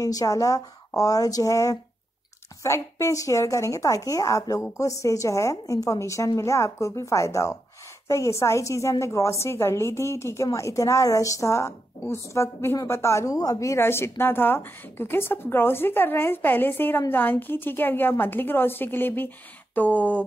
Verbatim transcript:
इंशाल्लाह और जो है फैक्ट पे शेयर करेंगे ताकि आप लोगों को इससे जो है इंफॉर्मेशन मिले, आपको भी फ़ायदा हो। तो ये सारी चीज़ें हमने ग्रॉसरी कर ली थी, ठीक है। इतना रश था उस वक्त भी, मैं बता दूँ अभी रश इतना था क्योंकि सब ग्रॉसरी कर रहे हैं पहले से ही रमज़ान की, ठीक है। अभी आप मंथली ग्रॉसरी के लिए भी तो